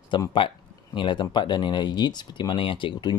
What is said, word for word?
tempat, nilai tempat dan nilai digit seperti mana yang cikgu tunjuk.